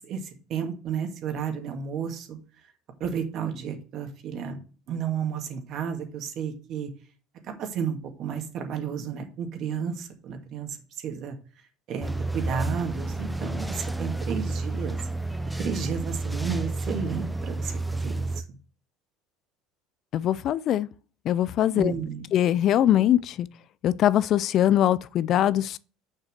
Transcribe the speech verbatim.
esse tempo, né, esse horário de almoço, aproveitar o dia que tua filha não almoça em casa, que eu sei que acaba sendo um pouco mais trabalhoso, né, com criança, quando a criança precisa, eh, de cuidados, então você tem três dias, e três dias na semana é excelente para você fazer isso. Eu vou fazer, eu vou fazer, Hum. porque realmente eu estava associando o autocuidado